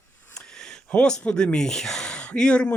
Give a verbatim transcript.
Господи мій, Ігор